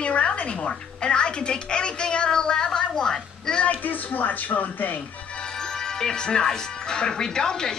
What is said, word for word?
around anymore, and I can take anything out of the lab I want, like this watch phone thing. It's nice, but if we don't get